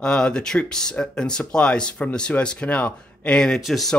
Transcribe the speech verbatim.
uh, the troops and supplies from the Suez Canal. And it just so